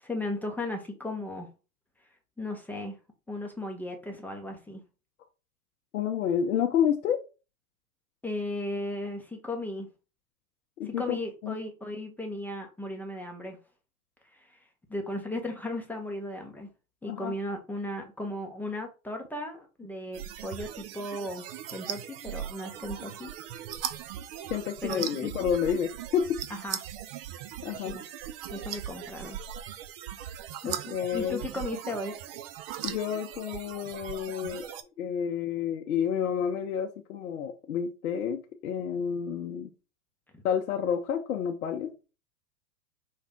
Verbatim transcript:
Se me antojan así como, no sé, unos molletes o algo así. Unos molletes. ¿No comiste? Eh, sí comí. Sí comí. Hoy, hoy venía muriéndome de hambre. Desde cuando salí a trabajar me estaba muriendo de hambre. Y Ajá. comí una, una, como una torta de pollo tipo Kentucky, pero no es Kentucky. Kentucky, pero es por donde vives. Ajá. Ajá. Eso me compraron. Okay. ¿Y tú qué comiste hoy? Yo comí, eh, y mi mamá me dio así como bistec en salsa roja con nopales.